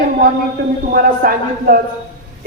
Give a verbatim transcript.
morning तर मी तुम्हाला सांगितलंच,